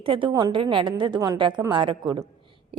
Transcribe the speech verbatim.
நினைத்தது ஒன்று நடந்தது ஒன்றாக மாறக்கூடும்.